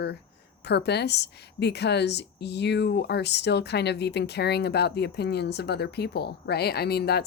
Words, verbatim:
purpose because you are still kind of even caring about the opinions of other people, right? I mean, that's